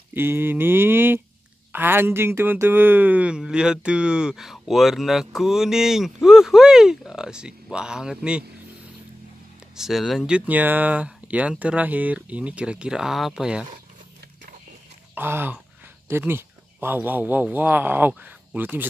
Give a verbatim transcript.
Ini anjing teman-teman. Lihat tuh, warna kuning. Wuhui, asik banget nih. Selanjutnya yang terakhir, ini kira-kira apa ya? Wow, lihat nih. Wow, wow, wow, wow. Mulutnya bisa